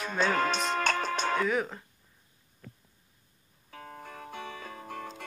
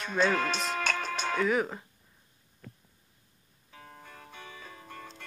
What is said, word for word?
Rose. Ooh.